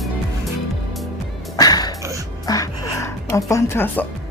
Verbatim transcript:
아빠한테 와서